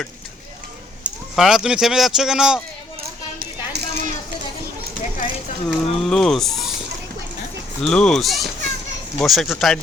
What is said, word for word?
ফারা তুমি থেমে যাচ্ছ কেন? লুজ লুজ বসে একটু টাইট